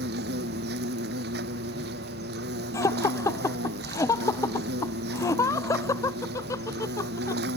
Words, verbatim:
(no speech)